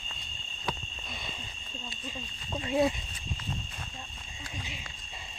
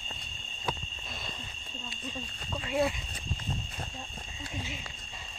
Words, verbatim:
Come here.